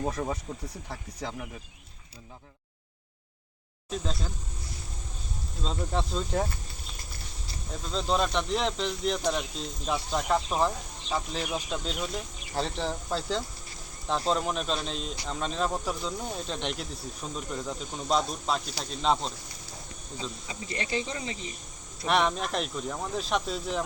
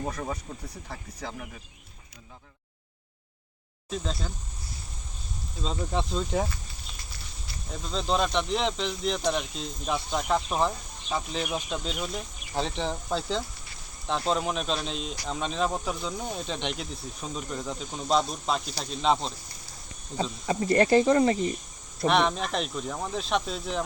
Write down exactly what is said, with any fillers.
বসবাস করতেছি, থাকতেছি আপনাদের জন্য। দেখেন এভাবে গাছ উঠে এভাবে দড়াটা দিয়ে পেঁচ দিয়ে তার আর কি গাছটা কাটতে হয়, কাটলে রসটা বের হলে আর এটা পাইতে তারপরে মনে করেন এই আমরা নিরাপত্তার জন্য এটা ঢেকে দিছি সুন্দর করে, যাতে কোনো বাদুর পাখি থাকি না পড়ে। আপনি কি একাই করেন নাকি? হ্যাঁ আমি একাই করি, আমাদের সাথে যে